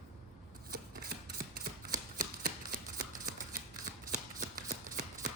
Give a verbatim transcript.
(no speech)